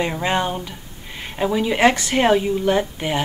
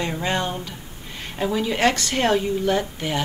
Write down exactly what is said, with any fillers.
around. And when you exhale, you let that